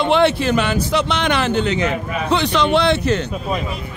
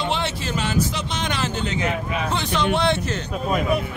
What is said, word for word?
Stop working, man. Stop manhandling him. Put some work in.